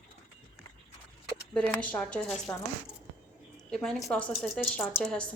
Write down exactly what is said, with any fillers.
Biryani start చేసేస్తాను. Remaining process అయితే start చేసేస్తాను.